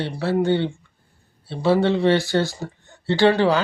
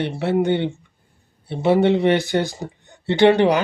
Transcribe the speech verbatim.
ఇబ్బంది ఇబ్బందులు ఫేస్ చేస్తున్న ఇటువంటి